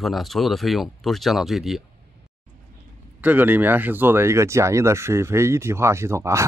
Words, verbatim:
说呢，所有的费用都是降到最低。这个里面是做的一个简易的水肥一体化系统啊。